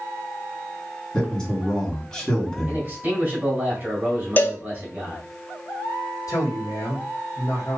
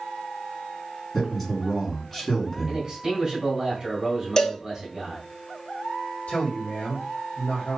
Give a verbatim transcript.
It was a raw, chill day. Inextinguishable laughter arose among the blessed God. Tell you, man, not how